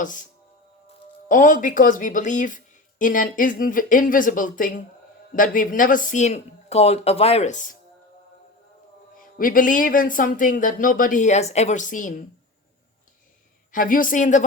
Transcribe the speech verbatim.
All because we believe in an inv- invisible thing that we've never seen called a virus. We believe in something that nobody has ever seen. Have you seen the